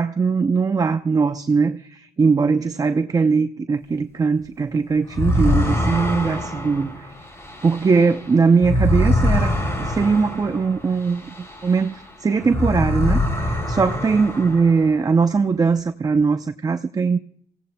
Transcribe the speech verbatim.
num lar nosso, né? Embora a gente saiba que ali, naquele canto, que aquele cantinho, digamos assim, é um lugar seguro. Porque na minha cabeça era, seria uma, um, um momento, seria temporário, né? Só que tem, é, a nossa mudança para a nossa casa tem